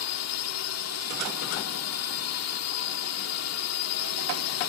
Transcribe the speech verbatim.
(no speech)